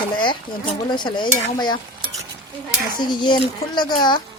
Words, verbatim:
khle yen thong lo chale yang ma ya ngasi gi yen khul laga